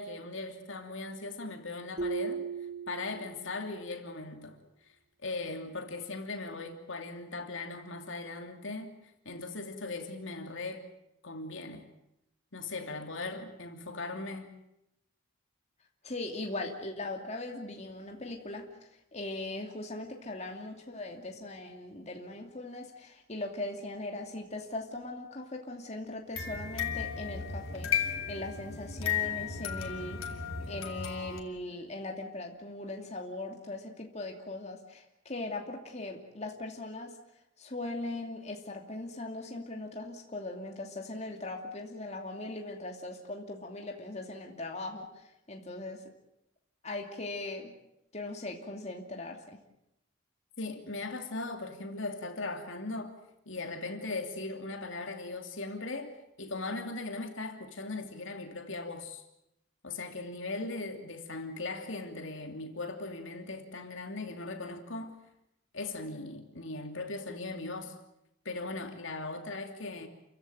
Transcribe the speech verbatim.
que un día que yo estaba muy ansiosa me pego en la pared, pará de pensar, viví el momento. Eh, porque siempre me voy cuarenta planos más adelante, entonces esto que decís me re conviene. No sé, para poder enfocarme. Sí, igual, la otra vez vi una película eh, justamente que hablaban mucho de, de eso de- del mindfulness y lo que decían era, si te estás tomando un café, concéntrate solamente en el café, en las sensaciones, en el, en el, en la temperatura, el sabor, todo ese tipo de cosas, que era porque las personas suelen estar pensando siempre en otras cosas. Mientras estás en el trabajo piensas en la familia y mientras estás con tu familia piensas en el trabajo. Entonces hay que, yo no sé, concentrarse. Sí, me ha pasado, por ejemplo, de estar trabajando y de repente decir una palabra que digo siempre y como darme cuenta que no me estaba escuchando ni siquiera mi propia voz. O sea que el nivel de desanclaje entre mi cuerpo y mi mente es tan grande que no reconozco eso, ni, ni el propio sonido de mi voz. Pero bueno, la otra vez que